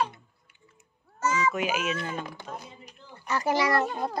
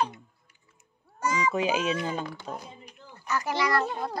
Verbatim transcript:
Yung kuya, iyan na lang to. Akin na lang po to.